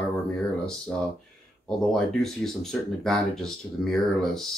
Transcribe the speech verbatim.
or mirrorless. Uh, although I do see some certain advantages to the mirrorless